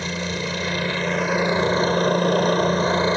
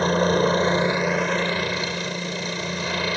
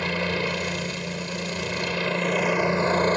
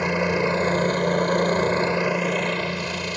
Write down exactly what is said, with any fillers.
(no speech)